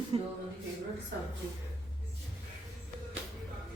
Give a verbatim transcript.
ਜੋ ਮੇਰੀ ਫੇਵਰਿਟ ਸਬਜ਼ੀ